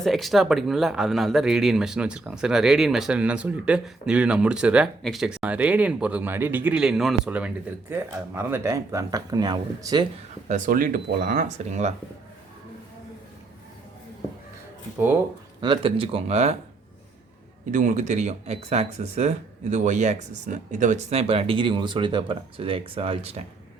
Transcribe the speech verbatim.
Extra படிக்கணும்ல, அதனால தான் radian மெஷர்னு வச்சுருக்காங்க. சரி, நான் ரேடியன் மெஷர் என்னன்னு சொல்லிட்டு இந்த வீடியோ நான் முடிச்சிடுறேன். நெக்ஸ்ட் எக்ஸ் ரேடியன் போகிறதுக்கு முன்னாடி டிகிரியில் இன்னொன்று சொல்ல வேண்டியது இருக்குது. அதை மறந்துட்டேன், இப்போ தான் டக்குன்னு ஞாபகம் வச்சு அதை சொல்லிட்டு போகலாம். சரிங்களா, இப்போது நல்லா தெரிஞ்சுக்கோங்க. இது உங்களுக்கு தெரியும் எக்ஸ் ஆக்சிஸு, இது ஒய் ஆக்சிஸ்னு. இதை வச்சு தான் இப்போ நான் டிகிரி உங்களுக்கு சொல்லி தரப்போகிறேன். ஸோ இதை எக்ஸாக அழிச்சிட்டேன்.